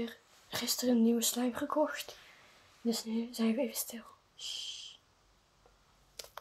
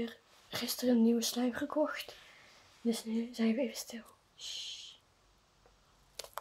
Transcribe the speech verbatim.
gisteren een nieuwe slime gekocht. Dus nu zijn we even stil. Shh.